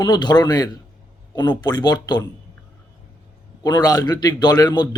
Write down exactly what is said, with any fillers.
কোনো ধরনের কোনো পরিবর্তন কোনো রাজনৈতিক দলের মধ্যে